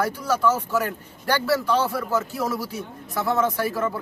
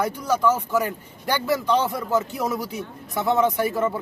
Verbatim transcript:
বাইতুল্লাহ তাওয়াফ করেন, দেখবেন তাওয়াফের পর কি অনুভূতি, সাফা মারওয়া সাই করার পর